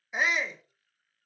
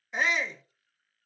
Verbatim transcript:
Hey,